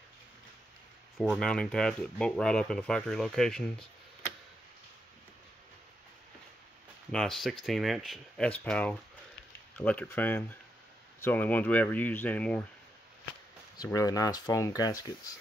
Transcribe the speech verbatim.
Four mounting tabs that bolt right up into factory locations. Nice sixteen inch S PAL electric fan. It's the only ones we ever used anymore. Some really nice foam gaskets.